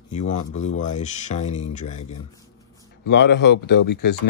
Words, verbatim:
You want Blue Eyes Shining Dragon. A lot of hope, though, because